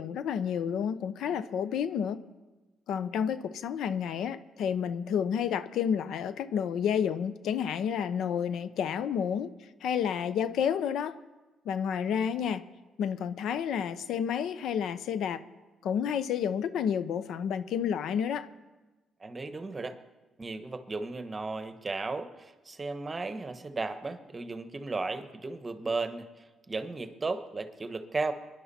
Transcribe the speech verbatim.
Cũng rất là nhiều luôn á, cũng khá là phổ biến nữa. Còn trong cái cuộc sống hàng ngày á, thì mình thường hay gặp kim loại ở các đồ gia dụng, chẳng hạn như là nồi nè, chảo, muỗng hay là dao kéo nữa đó. Và ngoài ra á nha, mình còn thấy là xe máy hay là xe đạp cũng hay sử dụng rất là nhiều bộ phận bằng kim loại nữa đó. Bạn để ý đúng rồi đó. Nhiều cái vật dụng như nồi, chảo, xe máy hay là xe đạp á, đều dùng kim loại vì chúng vừa bền, nè, dẫn nhiệt tốt và chịu lực cao.